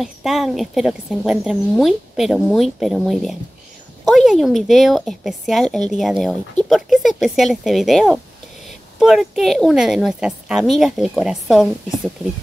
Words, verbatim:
están? Espero que se encuentren muy, pero muy, pero muy bien. Hoy hay un video especial el día de hoy. ¿Y por qué es especial este video? Porque una de nuestras amigas del corazón y suscriptoras